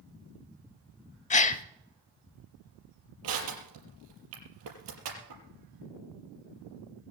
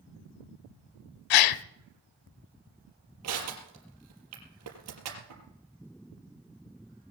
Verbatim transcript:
(no speech)